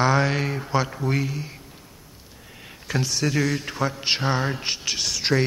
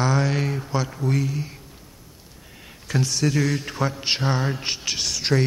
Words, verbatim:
I what we considered what charged straight